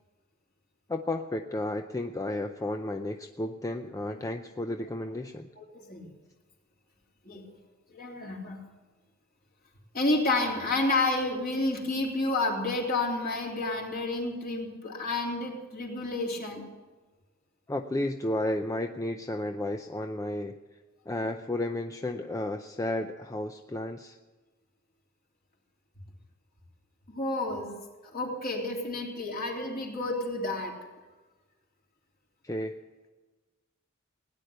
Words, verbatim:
Uh, perfect. Uh, I think I have found my next book then. Uh, thanks for the recommendation. Anytime, and I will keep you update on my grandering trip and tribulation. Uh, please do. I might need some advice on my uh, aforementioned uh, sad house plants. Oh, okay, definitely. I will be go through that. Okay.